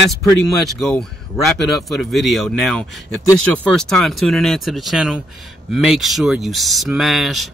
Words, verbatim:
That's pretty much go wrap it up for the video. Now, if this is your first time tuning into the channel, make sure you smash